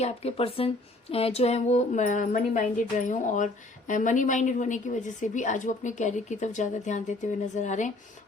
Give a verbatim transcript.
आपके पर्सन जो है वो मनी माइंडेड रहे हों और मनी माइंडेड होने की वजह से भी आज वो अपने कैरियर की तरफ ज्यादा ध्यान देते हुए नजर आ रहे हैं